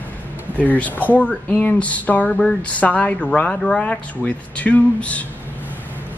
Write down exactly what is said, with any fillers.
There's port and starboard side rod racks with tubes.